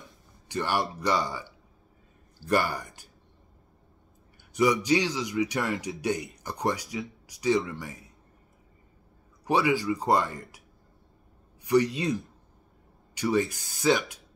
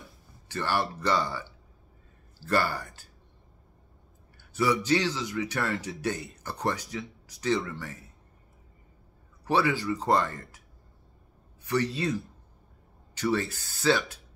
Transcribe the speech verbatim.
to out-God God. So if Jesus returned today, a question still remains. What is required for you to accept